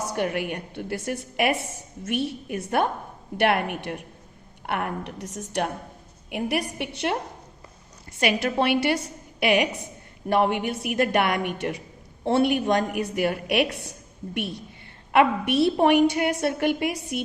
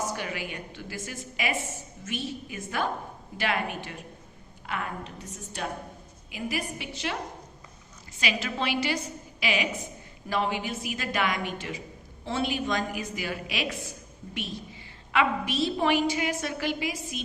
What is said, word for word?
कर रही है, तो this is S V is the diameter and this is done. In this picture, center point is x. Now we will see the diameter. Only one is there, x B. अब B point है circle पे, C